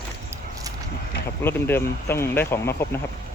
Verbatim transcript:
นะครับรถเดิมๆต้องได้ของมาครบนะครับ